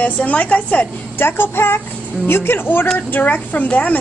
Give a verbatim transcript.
And like I said, DecoPack, mm-hmm. you can order direct from them.